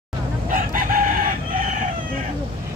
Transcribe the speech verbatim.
(no speech)